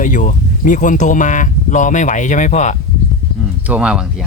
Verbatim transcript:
อยู่มีคนโทรมารอไม่ไหวใช่ไหมพ่ออืมโทรมาบางที